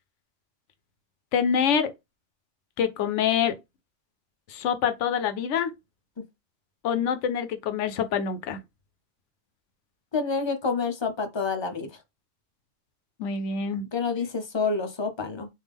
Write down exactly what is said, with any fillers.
¿Tener que comer sopa toda la vida o no tener que comer sopa nunca? Tener que comer sopa toda la vida. Muy bien. Que no dice solo sopa, ¿no?